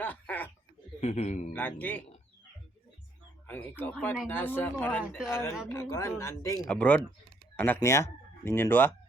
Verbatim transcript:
Laki. Ang ikapat nasa parang anding. Abroad. Anak niya? Ninyo dua?